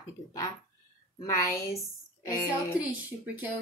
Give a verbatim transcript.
e tal. Mas... Esse é... é o triste, porque eu